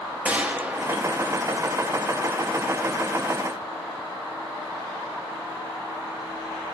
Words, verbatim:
(no speech)